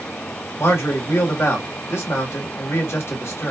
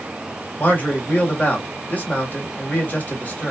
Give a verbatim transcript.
Marjorie wheeled about, dismounted, and readjusted the stern.